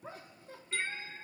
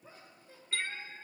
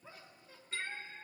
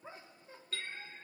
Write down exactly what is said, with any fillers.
(no speech)